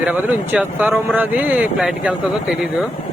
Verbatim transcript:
హైదరాబాద్ నుంచి వస్తారో మరి అది ఫ్లైట్కి వెళ్తుందో తెలీదు.